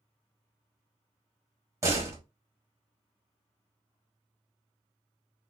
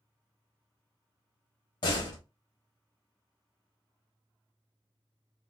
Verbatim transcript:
(no speech)